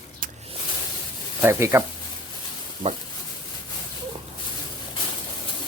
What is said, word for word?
ใส่พริกครับบัก